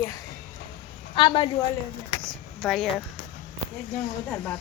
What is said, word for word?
આ બાજુ હાલે ભાઈ એક જણ વધારે બાપ